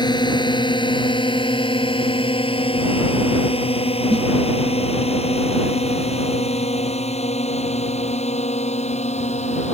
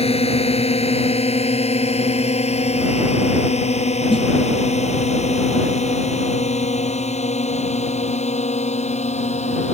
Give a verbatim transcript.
(no speech)